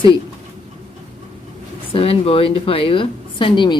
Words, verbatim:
C seven point five centimeters.